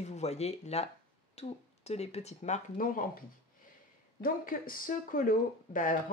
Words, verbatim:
Vous voyez là toutes les petites marques non remplies. Donc ce colo, bah,